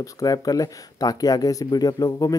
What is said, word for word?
subscribe कर ले ताकि आगे ऐसी वीडियो आप लोगों को